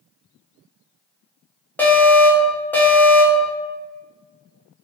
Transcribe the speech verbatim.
(no speech)